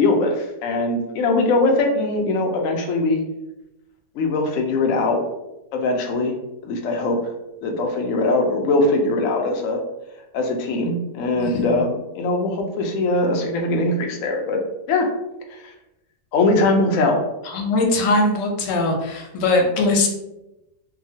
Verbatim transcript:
deal with. And, you know, we go with it and, you know, eventually we we will figure it out eventually. At least I hope that they'll figure it out, or we'll figure it out as a as a team. And uh, you know, we'll hopefully see a, a significant increase there. But yeah, only time will tell. Only time will tell. But let's